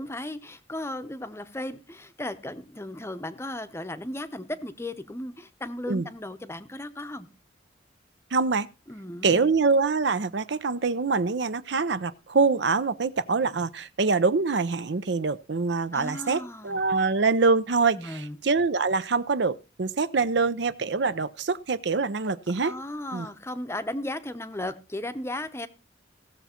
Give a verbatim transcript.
Hông phải có kêu bằng là phê tức là cận thường thường bạn có, gọi là, đánh giá thành tích này kia thì cũng tăng lương, Ừm. tăng đồ cho bạn, có đó có hông? Hông bạn, Ừm. kiểu như á là thật ra cái công ty của mình á nha, nó khá là rập khuôn ở một cái chỗ là, ờ, bây giờ đúng thời hạn thì được, ờ, gọi là, xét, À! ờ, lên lương thôi, Ừm. chứ, gọi là, không có được, ừm, xét lên lương theo kiểu là đột xuất, theo kiểu là năng lực gì hết. Ừm. Ồ! Không, ờ, đánh giá theo năng lực, chỉ đánh giá theo